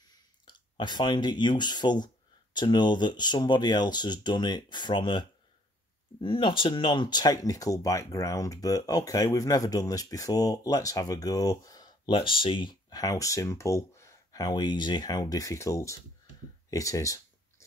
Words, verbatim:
I find it useful to know that somebody else has done it from a, not a non-technical background, but okay, we've never done this before, let's have a go, let's see how simple, how easy, how difficult it is.